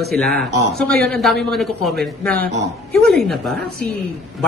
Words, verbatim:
sila. Oh. So ngayon, ang dami mga nagko-comment na oh. hiwalay na ba si